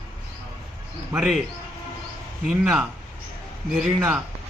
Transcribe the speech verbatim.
మరి నిన్న జరిగిన